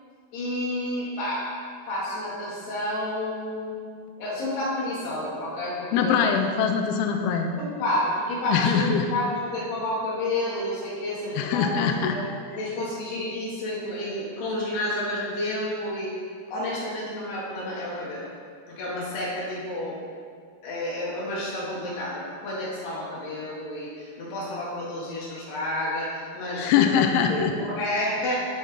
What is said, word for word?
e pá, faço natação. Eu sou um bocado preguiçosa, ok? Na Porque, praia, faz natação na praia. pá, porque pá, depois acabo por ter que lavar o cabelo e não sei o que, sempre molha, tens de conseguir gerir isso e, com o ginásio ao mesmo tempo e honestamente o meu maior problema é o cabelo. Porque é uma seca tipo. É, é uma gestão complicada. Quando é que se lava o cabelo e não posso lavar o cabelo todos os dias, não estraga, mas o resto